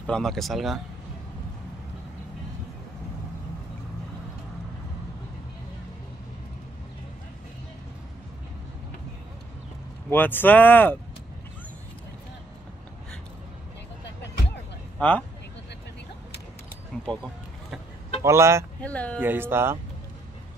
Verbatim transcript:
Esperando a que salga. What's up? ¿Ya encontrás perdido o no? ¿Ah? ¿Ya encontrás perdido? Un poco. Hola. Hello. Y ahí está.